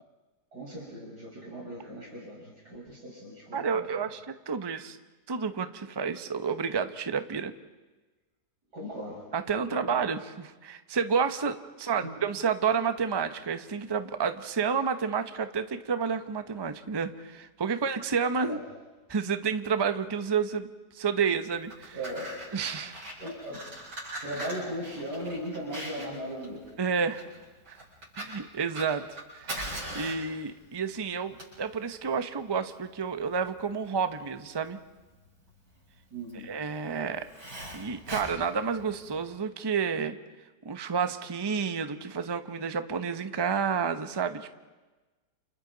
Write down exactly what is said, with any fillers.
Com certeza, já fica uma beca mais pesada, já fica outra situação de Cara, eu, eu acho que é tudo isso. Tudo quanto se faz. Obrigado, tira a pira. Concordo. Até no trabalho. Você gosta, sabe, digamos, você adora matemática. Aí você tem que traba- Você ama matemática, até tem que trabalhar com matemática, né? Qualquer coisa que você ama, você tem que trabalhar com aquilo, você, você, você odeia, sabe? Trabalho com o que ama e nunca mais vai amar nada. É, exato. E, e assim, eu, é por isso que eu acho que eu gosto, porque eu, eu levo como um hobby mesmo, sabe? É, e, cara, nada mais gostoso do que um churrasquinho, do que fazer uma comida japonesa em casa, sabe? Tipo,